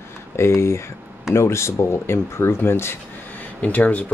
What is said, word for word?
a noticeable improvement in terms of